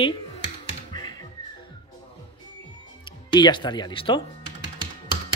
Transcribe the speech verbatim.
y ya estaría listo.